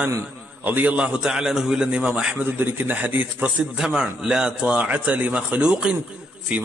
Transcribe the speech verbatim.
റളിയല്ലാഹു തആല അൻഹുവിൽ നിന്ന് ഇമാം അഹ്മദ് ഉദ്ധരിക്കുന്ന ഹദീസ് പ്രസിദ്ധമാണ്. ലാ ത്വാഅത ലി മഖ്ലൂഖിൻ